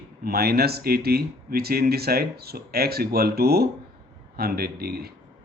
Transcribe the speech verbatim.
minus eighty, which is in the side, so x equal to one hundred degree.